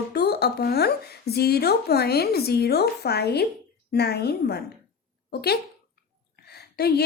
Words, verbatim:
Two upon zero point zero five nine one. Okay, तो ये